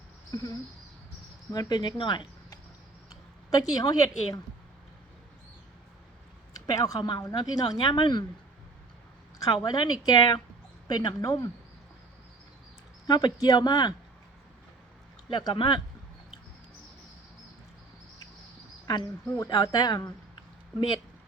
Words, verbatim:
เหมือนเป็นเล็กน้อยตะกี้เขาเฮ็ดเองไปเอาข้าวเมาเนาะพี่น้องย่ามันเขาว่าท่านนี่แกเป็นน้ำนุ่มเขาไปเกี่ยวมากแล้วก็มาอันหูดเอาแต่อันเม็ด